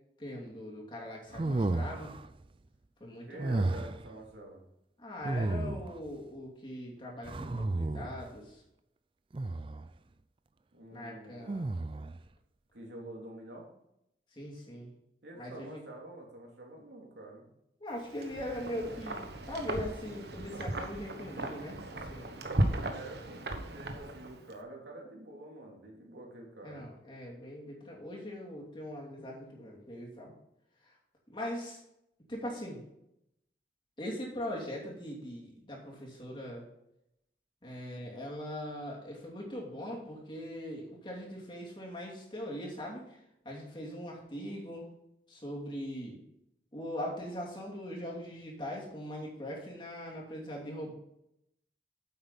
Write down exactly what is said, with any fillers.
termo do, do cara lá que se mostrava. Foi muito bom. Ah, era o, o que trabalha com dados. Na época. Que jogou dominó? Sim, sim. Ele mas só ele... mostrava, só mostrava não, cara. Eu acho que ele era meio que, talvez assim, tudo isso aqui de repente, né? É, cara, o cara é de boa, mano, bem de boa aquele cara. É, é bem, bem tranquilo. Hoje eu tenho uma amizade muito grande com ele e tal. Mas, tipo assim, esse projeto de, de, da professora, é, ela foi muito bom porque o que a gente fez foi mais teoria, sabe? A gente fez um artigo sobre o, a utilização dos jogos digitais como Minecraft na, na aprendizagem de robô.